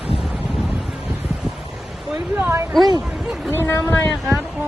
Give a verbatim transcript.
อุ้ยพี่ออยอุ้ยนี่น้ำอะไรอะคะทุกคน